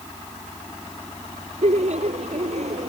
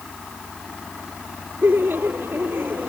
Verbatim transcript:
(no speech)